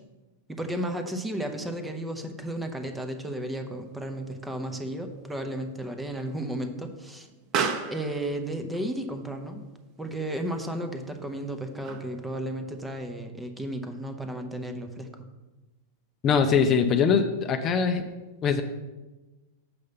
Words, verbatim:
Y porque es más accesible, a pesar de que vivo cerca de una caleta, de hecho debería comprarme pescado más seguido, probablemente lo haré en algún momento, eh, de, de ir y comprar, ¿no? Porque es más sano que estar comiendo pescado que probablemente trae eh, químicos, ¿no? Para mantenerlo fresco. No, sí, sí, pues yo no, acá, pues